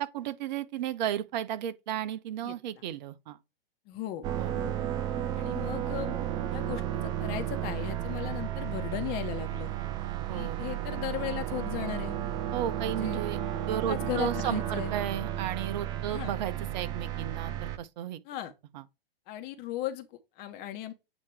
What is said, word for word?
त्याचा कुठेतरी तिने गैरफायदा घेतला आणि तिनं हे घेतला. केलं. हां. हो, हो, हो. आणि मग अ, ह्या गोष्टीचं करायचं काय? ह्याचं मला नंतर बर्डन यायला लागलं, की हो. हे तर दरवेळेलाच होत जाणार आहे. हो, काही म्हणजे म्हणजे अ, एकाच रोजचं घरात राहायचंय. संपर्क आहे आणि रोजचं हां. बघायचंच आहे एकमेकींना, तर कसं हे हां. करायचं? हां. आणि रोज को आम आणि